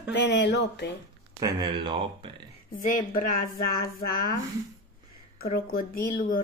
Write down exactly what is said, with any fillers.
Penelope. Penelope. Zebra Zaza. Crocodilul